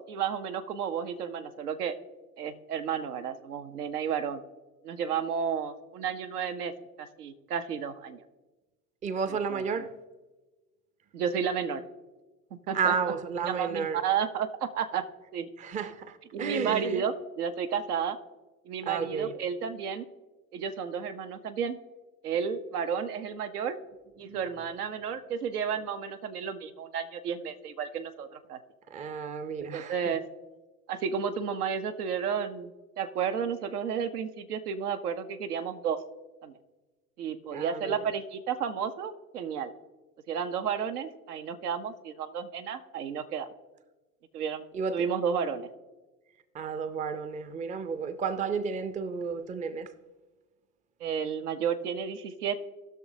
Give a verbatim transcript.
Y más o menos como vos y tu hermana, solo que es hermano, ¿verdad? Somos nena y varón. Nos llevamos un año, nueve meses, casi, casi dos años. ¿Y vos sos la mayor? Entonces, yo soy la menor. Ah, vos sos la La más menor. mimada, sí. Y mi marido, yo ya estoy casada, y mi Ah, ok. marido, él también, ellos son dos hermanos también. El varón es el mayor y su hermana menor, que se llevan más o menos también lo mismo, un año, diez meses, igual que nosotros casi. Ah, mira. Entonces, así como tu mamá y eso estuvieron de acuerdo, nosotros desde el principio estuvimos de acuerdo que queríamos dos también. Si podía Ah, ser la mira. parejita famoso, genial. Pues si eran dos varones, ahí nos quedamos. Si son dos nenas, ahí nos quedamos. Y tuvieron, ¿Y vos te- tuvimos dos varones. Ah, dos varones. Mira un poco. ¿Y cuántos años tienen tu- tus nenes? El mayor tiene diecisiete